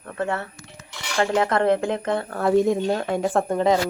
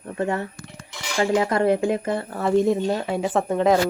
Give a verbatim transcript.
അപ്പോൾ ഇതാ കണ്ടില്ല, കറിവേപ്പിലൊക്കെ ആവിയിലിരുന്ന് അതിൻ്റെ സത്തും കൂടെ ഇറങ്ങി